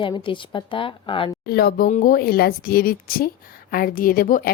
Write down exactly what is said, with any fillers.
আমি তেজপাতা আর লবঙ্গ এলাচ দিয়ে দিচ্ছি আর দিয়ে দেবো